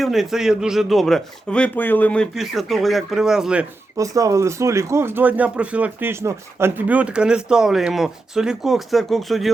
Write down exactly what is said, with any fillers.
Це є дуже добре. Випоїли ми після того, як привезли, поставили солікокс два дня профілактично, антибіотика не ставляємо. Солікокс – це коксодіоз.